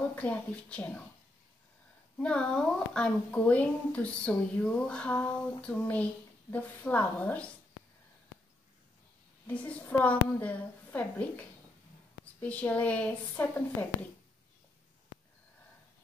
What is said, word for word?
Creative channel. Now I'm going to show you how to make the flowers. This is from the fabric, especially satin fabric.